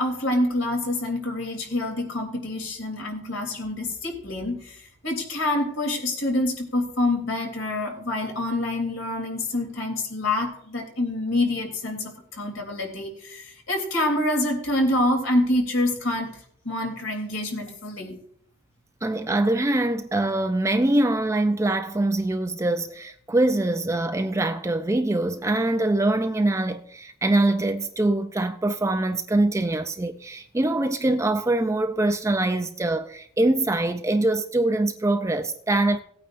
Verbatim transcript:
Offline classes encourage healthy competition and classroom discipline, which can push students to perform better, while online learning sometimes lack that immediate sense of accountability. If cameras are turned off and teachers can't monitor engagement fully. On the other hand, uh, many online platforms use this quizzes, uh, interactive videos, and the learning anal- analytics to track performance continuously, you know, which can offer more personalized uh, insight into a student's progress than a